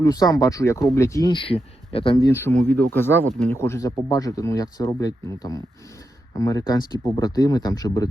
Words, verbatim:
Сам бачу, як роблять інші. Я там в іншому відео казав, от мені хочеться побачити, ну як це роблять, ну там американські побратими там чи британські.